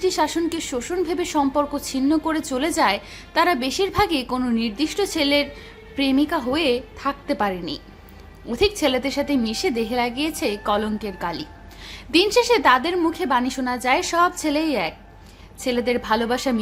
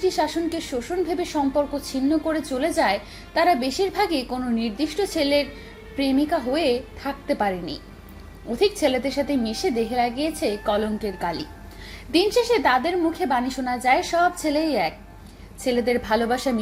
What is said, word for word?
শাসনকে শোষণ ভেবে সম্পর্ক ছিন্ন করে চলে যায় তারা বেশিরভাগই কোনো নির্দিষ্ট ছেলের প্রেমিকা হয়ে থাকতে পারেনি, অধিক ছেলেদের সাথে মিশে দেহে লাগিয়েছে কলঙ্কের কালি। দিন শেষে তাদের মুখে বাণী শোনা যায়, সব ছেলেই এক, ছেলেদের ভালোবাসা